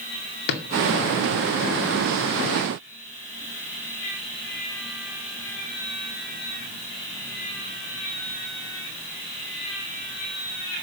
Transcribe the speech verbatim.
(no speech)